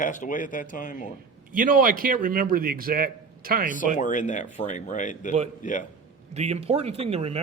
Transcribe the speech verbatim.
passed away at that time, or? You know, I can't remember the exact time. Somewhere but, in that frame, right? That, but yeah. The important thing to remember